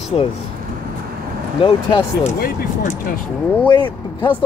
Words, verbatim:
Teslas. No Teslas. It's way before Tesla. Wait, Tesla.